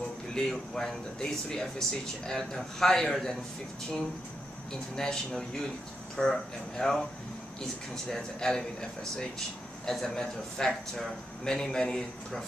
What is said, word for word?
believe when the day three F S H at a higher than fifteen international units per ml is considered elevated F S H. As a matter of fact, uh, many, many